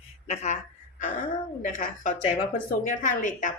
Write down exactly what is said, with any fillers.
นะคะอ้าวนะคะเข้าใจว่าเพิ่นส่งแนวทางเลขดับ